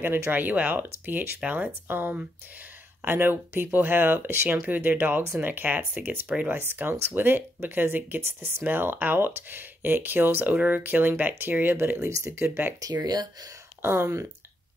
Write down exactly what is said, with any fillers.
going to dry you out. It's pH balance. Um, I know people have shampooed their dogs and their cats that get sprayed by skunks with it because it gets the smell out. It kills odor, killing bacteria, but it leaves the good bacteria. Um,